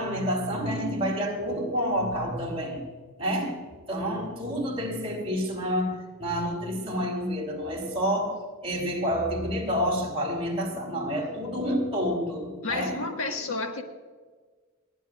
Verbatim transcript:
A alimentação que a gente vai de acordo com o local também, né? Então, tudo tem que ser visto na, na nutrição ayurveda, não é só é, ver qual é o tipo de dosha, qual a alimentação, não, é tudo um todo. Mas uma pessoa que